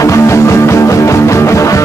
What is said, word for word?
(no speech)